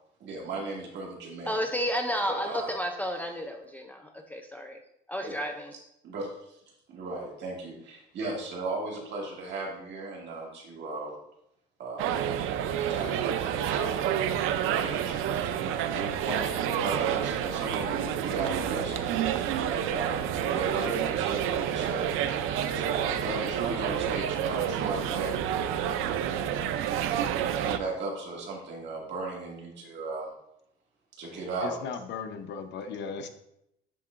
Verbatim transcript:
Yeah, my name is Brother Jermaine. Oh, see, I know. I looked at my phone. I knew that was you now. Okay, sorry. I was yeah. driving. Brother, right. Thank you. Yes, uh, always a pleasure to have you here and uh, to. Uh, uh, back up, so there's something uh, burning in you to uh, to get out. It's not burning, bro, but yeah. It's